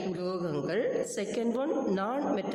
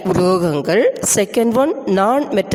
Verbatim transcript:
உலோகங்கள். Second one நான் metal